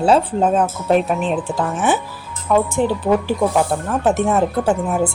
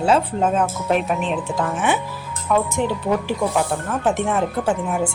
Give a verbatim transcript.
ஃபுல்லாகவே ஆக்குப்பை பண்ணி எடுத்துட்டாங்க. அவுட் சைடு போர்ட்டிக்கோ பார்த்தோம்னா பதினாறுக்கு பதினாறு